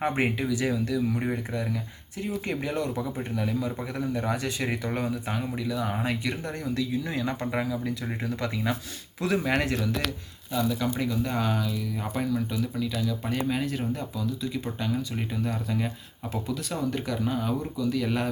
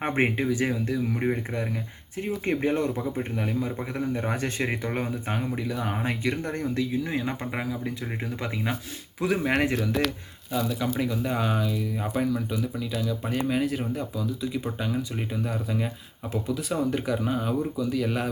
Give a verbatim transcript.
அப்படின்ட்டு விஜய் வந்து முடிவெடுக்கிறாருங்க. சரி ஓகே, எப்படியாலும் ஒரு பக்கம் போய்ட்டு இருந்தாலும் ஒரு பக்கத்தில் இந்த ராஜேஸ்வரி தொல்லை வந்து தாங்க முடியல தான். ஆனால் இருந்தாலே வந்து இன்னும் என்ன பண்ணுறாங்க அப்படின்னு சொல்லிட்டு வந்து பார்த்திங்கன்னா, புது மேனேஜர் வந்து அந்த கம்பெனிக்கு வந்து அப்பாயின்மெண்ட் வந்து பண்ணிட்டாங்க. பழைய மேனேஜர் வந்து அப்போ வந்து தூக்கி போட்டாங்கன்னு சொல்லிட்டு வந்து அர்த்தங்க. அப்போ புதுசாக வந்திருக்காருன்னா அவருக்கு வந்து எல்லா